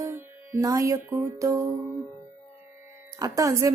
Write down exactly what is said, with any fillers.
नायकुतो. आता जे